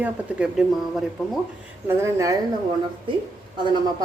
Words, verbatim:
இடியாப்பத்துக்கு எப்படி மாவு அரைப்போமோ அதனால் நிழலில் உணர்த்தி அதை நம்ம